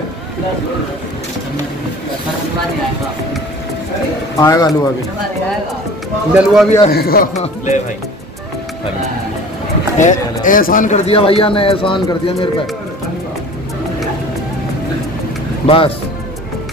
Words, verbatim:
आएगा लुआ भी, ललुआ भी आएगा। ले भाई एहसान कर दिया भैया ने, एहसान कर दिया मेरे पे बस।